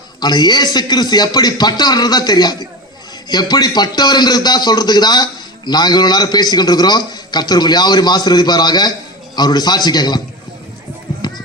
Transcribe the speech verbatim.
ஆனால் இயேசு கிறிஸ்து எப்படிப்பட்டவர்ன்றது தான் தெரியாது. எப்படிப்பட்டவர்ன்றது தான் சொல்கிறதுக்கு தான் நாங்கள் இவ்வளோ நேரம் பேசி கொண்டிருக்கிறோம். கர்த்தர் உங்கள் யாவரையும் ஆசீர்வதிப்பாராக. அவருடைய சாட்சி கேட்கலாம்.